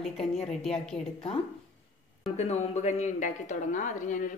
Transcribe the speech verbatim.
പള്ളിക്കഞ്ഞി റെഡിയാക്കി എടുക്കാം. നമുക്ക് നോമ്പ് കഞ്ഞി ഉണ്ടാക്കി തുടങ്ങാം. അതിന് ഞാനൊരു